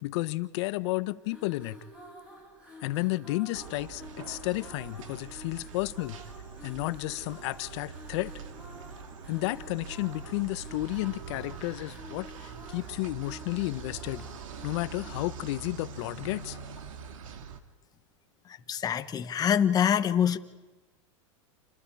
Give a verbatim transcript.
because you care about the people in it. And when the danger strikes, it's terrifying because it feels personal and not just some abstract threat. And that connection between the story and the characters is what keeps you emotionally invested, no matter how crazy the plot gets. Exactly. And that emotion